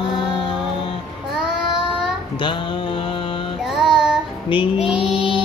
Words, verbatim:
Da. Da. Ni.